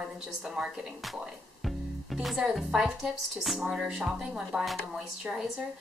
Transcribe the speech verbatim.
more than just a marketing ploy. These are the five tips to smarter shopping when buying a moisturizer.